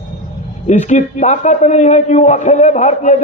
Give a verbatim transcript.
इसकी ताकत नहीं है कि वो अकेले भारतीय